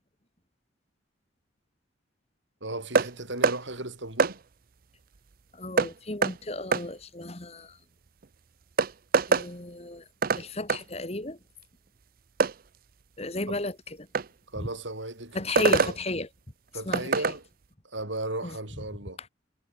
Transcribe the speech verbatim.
اه، في حتة تانية اروحها غير اسطنبول؟ اه، في منطقة اسمها آه، الفتح تقريبا، زي بلد كده. خلاص اوعدك. فتحية فتحية اسمها فتحية. فتحية. ابقى اروحها مم. ان شاء الله.